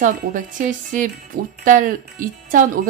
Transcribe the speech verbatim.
이천오백칠십오 달러, 이천오백